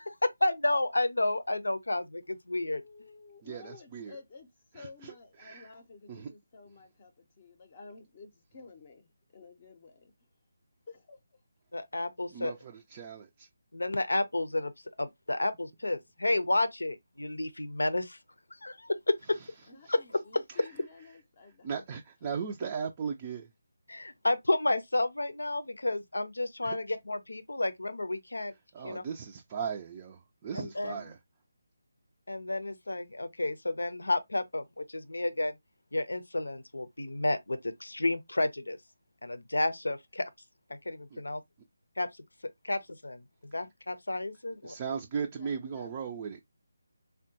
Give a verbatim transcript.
I know, I know, I know, Cosmic. It's weird. Yeah, no, that's it's, weird. It, it's so much. I'm laughing because this is so my cup of tea. Like, I'm, it's killing me in a good way. The apples. Up for the challenge. And then the apples and uh, the apples piss. Hey, watch it, you leafy menace. Not leafy menace. Now, now, who's the apple again? I put myself right now because I'm just trying to get more people. Like, remember, we can't. Oh, know. This is fire, yo. This is and, fire. And then it's like, okay, so then Hot Pepper, which is me again, your insolence will be met with extreme prejudice and a dash of caps. I can't even pronounce caps capsaicin. Is that capsaicin? It sounds good to me. We're going to roll with it.